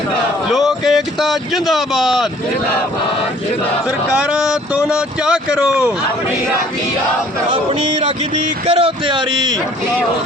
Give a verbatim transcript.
ਲੋਕ ਏਕਤਾ ਜਿੰਦਾਬਾਦ ਸਰਕਾਰਾਂ ਤੋਂ ਨਾ ਚਾਹ ਕਰੋ, ਆਪਣੀ ਰਾਖੀ ਦੀ ਕਰੋ ਤਿਆਰੀ।